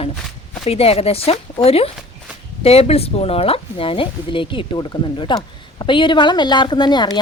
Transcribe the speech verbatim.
അപ്പോൾ ഇത് ഏകദേശം ഒരു ടേബിൾ സ്പൂണോളം ഞാൻ ഇതിലേക്ക് ഇട്ട് കൊടുക്കുന്നുണ്ട് കേട്ടോ. അപ്പോൾ ഈ ഒരു വളം എല്ലാവർക്കും തന്നെ അറിയാം.